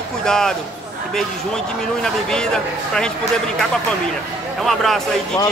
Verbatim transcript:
Cuidado, esse mês de junho diminui na bebida pra gente poder brincar com a família. É um abraço aí, Didi.